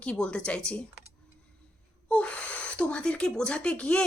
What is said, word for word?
কি বলতে চাইছি, উফ তোমাদেরকে বোঝাতে গিয়ে